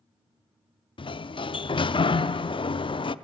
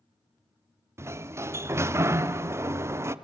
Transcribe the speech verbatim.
(no speech)